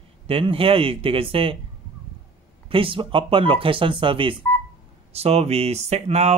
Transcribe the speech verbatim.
Then here you, they can say, please open location service. So we set now